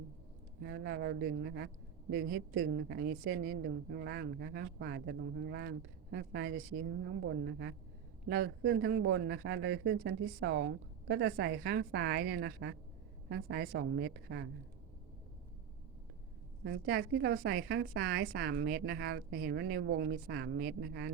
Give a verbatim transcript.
แล้วเราเราดึงนะคะดึงให้ตึงนะคะนี่เส้นนี้ดึงข้างล่างนะคะข้างขวาจะลงข้างล่างข้างซ้ายจะชี้ขึ้นข้างบนนะคะเราขึ้นทั้งบนนะคะเราขึ้นชั้นที่สองก็จะใส่ข้างซ้ายเนี่ยนะคะข้างซ้ายสองเม็ดค่ะหลังจากที่เราใส่ข้างซ้ายสามเม็ดนะคะจะเห็นว่าในวงมีสามเม็ดนะคะ